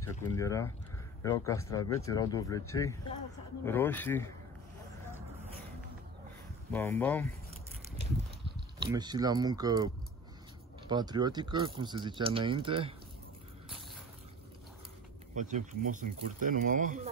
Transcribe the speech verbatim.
când era, erau castraveți, erau dovlecei, roșii, bam, bam. Am ieșit la muncă patriotică, cum se zicea înainte. Facem frumos în curte, nu mama?